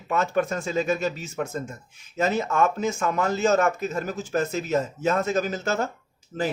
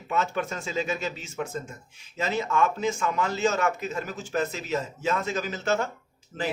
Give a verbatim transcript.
पाँच परसेंट से लेकर के बीस परसेंट तक, यानी आपने सामान लिया और आपके घर में कुछ पैसे भी आए, यहाँ से कभी मिलता था? नहीं।